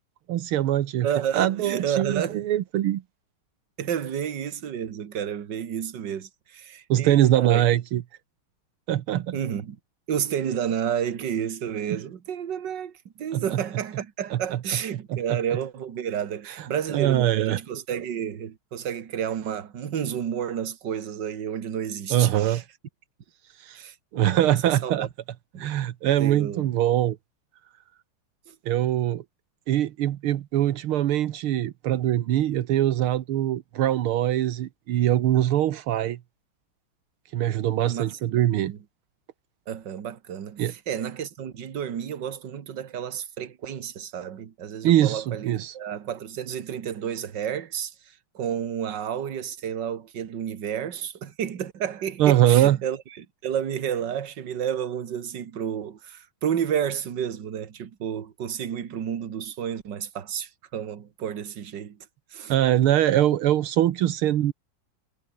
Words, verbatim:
Como assim anote? Aham, Anote. aham. Eu falei, É bem isso mesmo, cara, é bem isso mesmo. os tênis da Ai, Nike. uhum. Os tênis da Nike, isso mesmo. O tênis da Nike, o tênis da Cara, é uma bobeirada. Brasileiro, né? Ai, A gente ai. consegue, consegue criar uma, uns humor nas coisas aí onde não existe. Aham. Essa saudade É muito do... bom. Eu, e, e, e eu, ultimamente, para dormir, eu tenho usado brown noise e alguns lo-fi, que me ajudam bastante para dormir. Macio. Aham, bacana. E- É, na questão de dormir, eu gosto muito daquelas frequências, sabe? Às vezes eu coloco Isso, ali isso. a quatrocentos e trinta e dois Hz com a áurea, sei lá o que, do universo, e daí Aham, ela, ela me relaxa e me leva, vamos dizer assim, pro, pro universo mesmo, né? Tipo, consigo ir pro mundo dos sonhos mais fácil, vamos pôr desse jeito. ah, né? É o, é o som que o cérebro